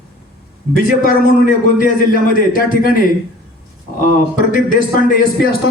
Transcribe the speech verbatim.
बीजेपार म्हणून गोंदिया जिल्ह्यामध्ये त्या ठिकाणी प्रदीप देशपांडे एस पी असताना